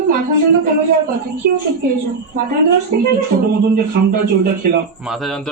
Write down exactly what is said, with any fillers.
মাথার জন্য কমে যাওয়ার কথা, কি ওষুধ খেয়েছো? মাথার দোষ থেকে ছোট মতন যে খামটা আছে ওটা খেলাম। মাথা যন্ত্রণা